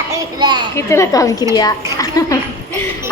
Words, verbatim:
கிட்டல காமிக்கிறியா?